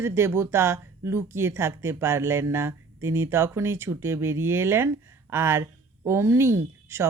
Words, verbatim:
দেবতা লুকিয়ে থাকতে পারলেন না, তিনি তখনই ছুটে বেরিয়ে এলেন আর অমনি সব